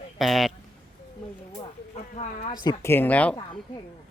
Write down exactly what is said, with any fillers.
แปดไม่รู้อ่ะเอาพาสิบเข่งแล้วสามเข่ง